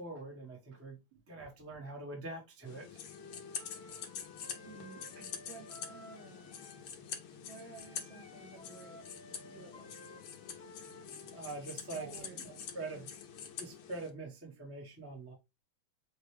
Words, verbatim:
forward, and I think we're going to have to learn how to adapt to it. Uh, just like spread of, the spread of misinformation online.